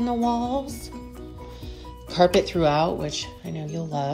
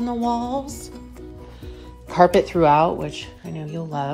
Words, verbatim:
on the walls. Carpet throughout, which I know you'll love.